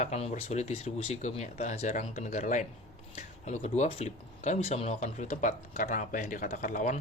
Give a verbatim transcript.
akan mempersulit distribusi ke minyak tanah jarang ke negara lain. Lalu kedua, flip. Kalian bisa melakukan flip tepat karena apa yang dikatakan lawan